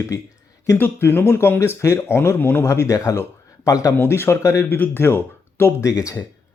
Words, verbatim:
BJP. কিন্তু তৃণমূল কংগ্রেস ফের অনড় মনোভাবই দেখালো, পাল্টা মোদী সরকারের বিরুদ্ধেও তোপ দেগেছে।